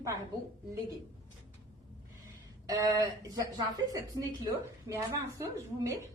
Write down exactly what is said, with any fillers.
super beau legging. Euh, J'en fais cette tunique-là, mais avant ça, je vous mets